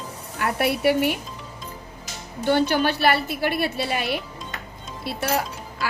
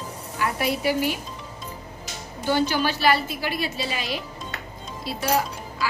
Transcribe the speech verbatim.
आता इथे मी दोन चम्मच लाल तिखट घेतलेले आहे. इथं